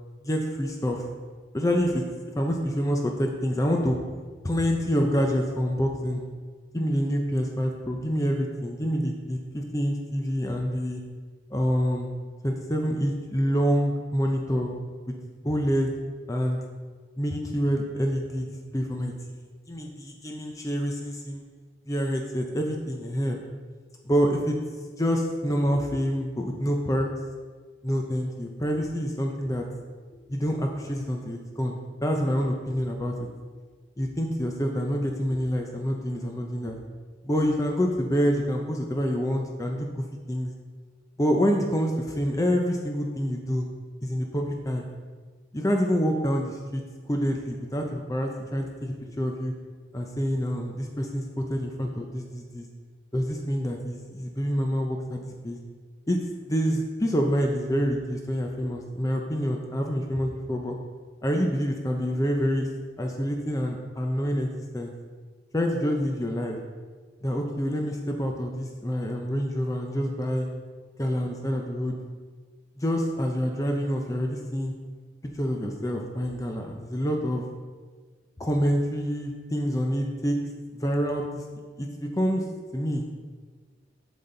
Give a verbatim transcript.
get free stuff. Especially if it's if I'm going to be famous for tech things, I want to plenty of gadgets for unboxing. Give me the new P S five Pro. Give me everything. Give me the, the fifty inch T V and the um twenty-seven inch long monitor with OLED and mini Q L L E D display for my T V. Give me the gaming chair, racing sim, V R headset, everything in here. But if it's just normal fame but with no perks, no thank you. Privacy is something that you don't appreciate it until it's gone. That's my own opinion about it. You think to yourself that I'm not getting many likes, I'm not doing this, I'm not doing that. But you can go to bed, you can post whatever you want, you can do goofy things. But when it comes to fame, every single thing you do is in the public eye. You can't even walk down the street codedly without a paparazzi trying to take a picture of you and saying, um, this person spotted in front of this, this, this. Does this mean that his, his baby mama works at this place? It's this peace of mind is very reduced when you're famous. In my opinion, I haven't been famous before, but I really believe it can be very, very isolating and annoying existence. Try to just live your life. That okay, let me step out of this my um, Range Rover and just buy gala on the side of the road. Just as you are driving off, you're already seeing pictures of yourself buying gala. There's a lot of commentary things on it, takes viral. It becomes to me